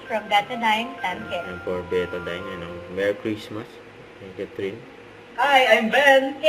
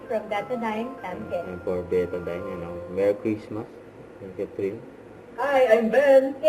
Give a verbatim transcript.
From Betadine, Tanke. And for Betadine, ano, Merry Christmas, Catherine. Hi, I'm Ben.